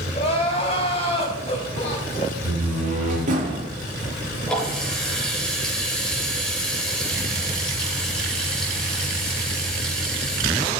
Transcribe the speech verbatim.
(no speech)